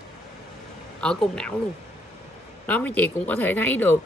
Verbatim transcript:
ở cung não luôn đó. Mấy chị cũng có thể thấy được